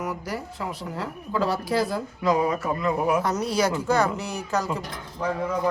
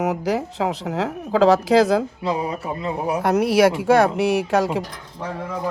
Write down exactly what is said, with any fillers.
মধ্যে সমস্যা নেই। হ্যাঁ কটা ভাত খেয়ে যান। না বাবা, কম না বাবা। আমি ইয়া কি কয় আপনি কালকে